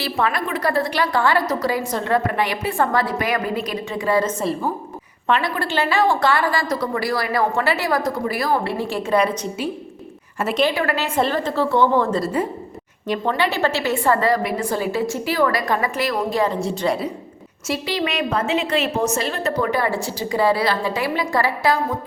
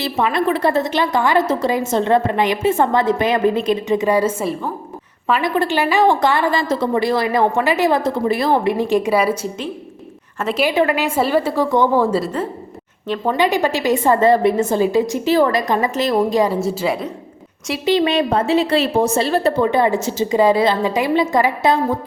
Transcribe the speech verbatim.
பணம் கொடுக்காததுக்கெல்லாம் காரை தூக்குறேன்னு சொல்கிற, அப்புறம் நான் எப்படி சம்பாதிப்பேன் அப்படின்னு கேட்டுட்டு இருக்கிறாரு செல்வம். பணம் கொடுக்கலன்னா உன் காரை தான் தூக்க முடியும், என்ன உன் பொண்டாட்டியவா தூக்க முடியும் அப்படின்னு கேட்குறாரு சிட்டி. அதை கேட்ட உடனே செல்வத்துக்கு கோபம் வந்துடுது. என் பொண்டாட்டி பற்றி பேசாத அப்படின்னு சொல்லிட்டு சிட்டியோட கன்னத்திலேயே ஓங்கி அரைஞ்சிட்றாரு. சிட்டியுமே பதிலுக்கு இப்போது செல்வத்தை போட்டு அடிச்சிட்ருக்கிறாரு. அந்த டைமில் கரெக்டாக முத்